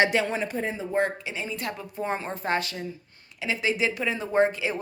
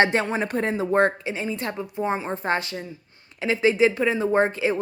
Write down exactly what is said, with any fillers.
didn't want to put in the work in any type of form or fashion. And if they did put in the work, it